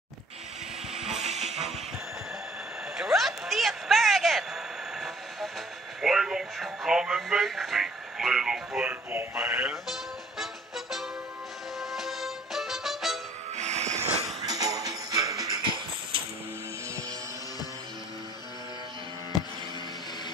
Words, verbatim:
Drop the asparagus! Why don't you come and make me, little purple man?